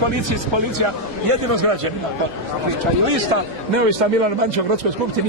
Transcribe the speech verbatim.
Policija, policija jedino s građanima. Lista neovisna Milana Bandića u Gradskoj skupštini.